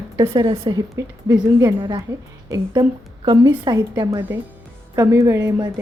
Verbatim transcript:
घट्टसर असं हे पीठ भिजून घेणार आहे. एकदम कमी साहित्यामध्ये, कमी वेळेमध्ये